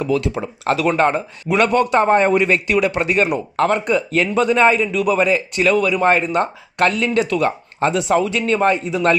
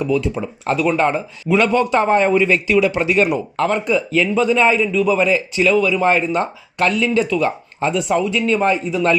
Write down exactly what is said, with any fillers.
ബോധ്യപ്പെടും. അതുകൊണ്ടാണ് ഗുണഭോക്താവായ ഒരു വ്യക്തിയുടെ പ്രതികരണവും അവർക്ക് എൺപതിനായിരം രൂപ വരെ ചിലവ് വരുമായിരുന്ന കല്ലിൻ്റെ തുക അത് സൗജന്യമായി ഇത് നൽകി